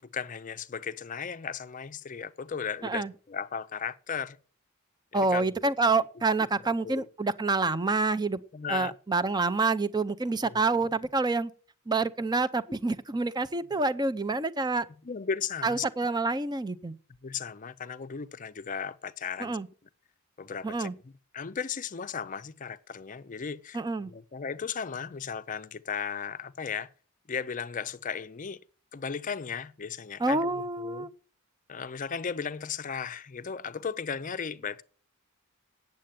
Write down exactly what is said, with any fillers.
Bukan hanya sebagai cenayang Kak, sama istri, aku tuh udah udah Heeh. sampai hafal karakter. Jadi Oh, kalau itu kan kalau karena Kakak mungkin udah kenal lama, hidup, eee, Bener. bareng lama gitu, mungkin bisa Mhm. tahu. Tapi kalau yang baru kenal tapi nggak komunikasi itu, waduh gimana cara Itu hampir tahu sama sih. satu sama lainnya gitu? Hampir sama, karena aku dulu pernah juga pacaran Mhm. sama beberapa Mhm. cewek, hampir sih semua sama sih karakternya. Jadi, Mhm. eee, cewek itu sama, misalkan kita, apa ya, dia bilang nggak suka ini, kebalikannya biasanya, kan kayak gitu. Oh. Heeh, misalkan dia bilang, "Terserah," gitu, aku tuh tinggal nyari, berat